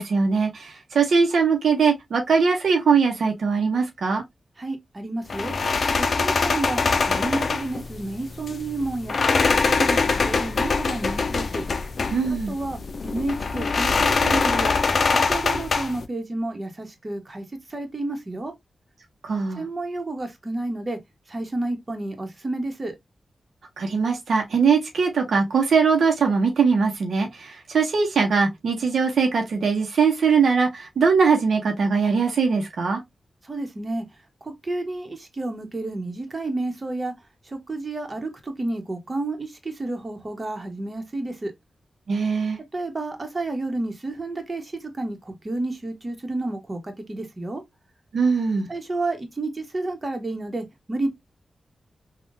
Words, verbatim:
ですよね。初心者向けでわかりやすい本やサイトはありますか？はい、ありますよ。初心者にもマインドフルネス瞑想入門や瞑想の人気です。あとは エヌエイチケー 放送のページも優しく解説されていますよ。そっか。専門用語が少ないので最初の一歩におすすめです。わかりました。エヌエイチケー とか厚生労働省も見てみますね。初心者が日常生活で実践するなら、どんな始め方がやりやすいですか？そうですね。呼吸に意識を向ける短い瞑想や食事や歩くときに五感を意識する方法が始めやすいです。えー、例えば朝や夜に数分だけ静かに呼吸に集中するのも効果的ですよ。うん。最初はいちにち数分からでいいので無理